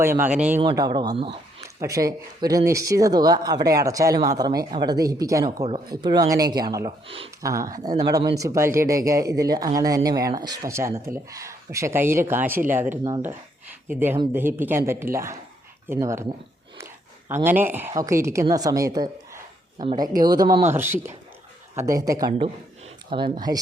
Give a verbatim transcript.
മകനെയും കൊണ്ട് അവിടെ വന്നു. പക്ഷേ ഒരു നിശ്ചിത തുക അവിടെ അടച്ചാൽ മാത്രമേ അവിടെ ദഹിപ്പിക്കാനൊക്കെ ഉള്ളൂ. ഇപ്പോഴും അങ്ങനെയൊക്കെയാണല്ലോ. ആ നമ്മുടെ മുനിസിപ്പാലിറ്റിയുടെയൊക്കെ ഇതിൽ അങ്ങനെ തന്നെ വേണം ശ്മശാനത്തിൽ. പക്ഷേ കയ്യിൽ കാശില്ലാതിരുന്നുകൊണ്ട് ഇദ്ദേഹം ദഹിപ്പിക്കാൻ പറ്റില്ല എന്ന് പറഞ്ഞു. അങ്ങനെ ഒക്കെ ഇരിക്കുന്ന സമയത്ത് നമ്മുടെ ഗൗതമ മഹർഷി അദ്ദേഹത്തെ കണ്ടു. അവൻ